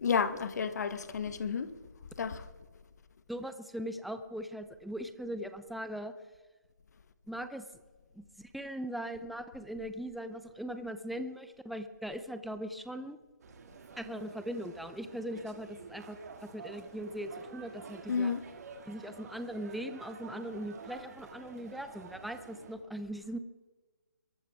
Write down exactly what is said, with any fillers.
Ja, auf jeden Fall, das kenne ich. Mhm. Doch. Sowas ist für mich auch, wo ich halt, wo ich persönlich einfach sage, mag es Seelen sein, mag es Energie sein, was auch immer, wie man es nennen möchte, aber ich, da ist halt, glaube ich, schon einfach eine Verbindung da. Und ich persönlich glaube halt, dass es einfach was mit Energie und Seelen zu tun hat, dass halt dieser, mhm. die sich aus einem anderen Leben, aus einem anderen Universum, vielleicht auch von einem anderen Universum, wer weiß, was noch an diesem